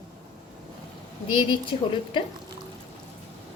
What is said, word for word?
দিয়ে দিচ্ছি হলুদটা,